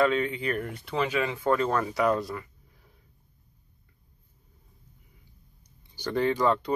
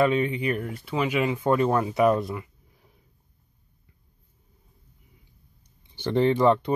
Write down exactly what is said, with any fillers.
Value here is two hundred forty-one thousand. So they lock two